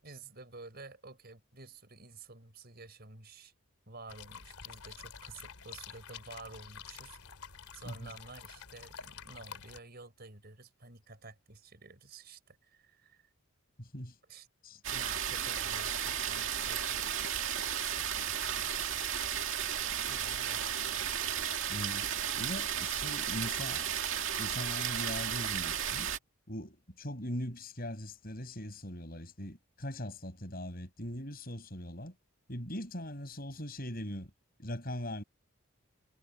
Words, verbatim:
Biz de böyle okey bir sürü insanımsı yaşamış, var olmuş. Biz de çok kısıtlı sürede var olmuşuz. Sonra ama işte ne oluyor? Yolda yürüyoruz, panik atak geçiriyoruz işte. İşte Ve şey, mesela insanlarla bir yerde izlemiştim. Bu çok ünlü psikiyatristlere şey soruyorlar, işte kaç hasta tedavi ettin gibi bir soru soruyorlar. Ve bir tanesi olsun şey demiyor, rakam vermiyor.